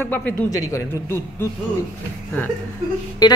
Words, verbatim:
থাকবে আপনি দুধ জারি করেন, দুধ দুধ দুধ হ্যাঁ এটা